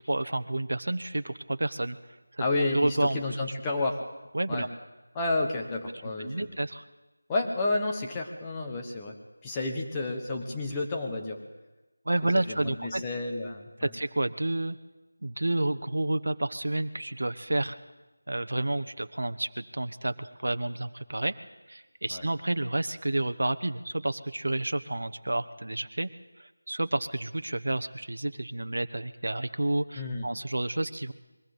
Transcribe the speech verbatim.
trois enfin pour une personne, tu fais pour trois personnes. Ça Ah fait oui, deux il repas en stockait dans un fonction. Tupperware. Ouais, Ouais. voilà. Ouais, OK, d'accord. Tu Ouais, ouais, c'est peut-être. ouais, ouais, ouais, non, c'est clair. Non, non, ouais, c'est vrai. Puis ça évite, heu, ça optimise le temps, on va dire. Ouais, Parce que ça voilà, fait tu vois? moins de Donc en fait, vaisselle, heu, ça ouais. te fait quoi? deux deux re gros repas par semaine que tu dois faire, heu, vraiment où tu dois prendre un petit peu de temps et cetera pour vraiment bien préparer et Ouais. sinon après le reste, c'est que des repas rapides. Soit parce que tu réchauffes en Tupperware que tu as déjà fait, soit parce que du coup tu vas faire ce que je te disais, peut-être une omelette avec des haricots, Mmh enfin mh. ce genre de choses qui vont